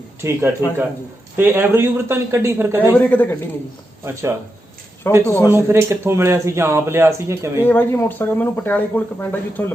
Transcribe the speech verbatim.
ਠੀਕ ਹੈ ਠੀਕ ਹੈ। ਤੇ ਐਵਰੇਜ ਉਵਰ ਤਾਂ ਨਹੀਂ ਕੱਢੀ ਫਿਰ ਕਦੇ? ਐਵਰੇਜ ਕਦੇ ਕੱਢੀ ਨਹੀਂ ਜੀ। ਅੱਛਾ ਤੇ ਤੁਹਾਨੂੰ ਫਿਰ ਇਹ ਕਿੱਥੋਂ ਮਿਲਿਆ ਸੀ ਜਾਂ ਆਪ ਲਿਆ ਸੀ ਜਾਂ ਕਿਵੇਂ? ਇਹ ਬਾਈ ਜੀ ਮੋਟਰਸਾਈਕਲ ਮੈਨੂੰ ਪਟਿਆਲੇ ਕੋਲ ਇੱਕ ਪਿੰਡ ਹੈ ਜੀ, ਉੱਥੋਂ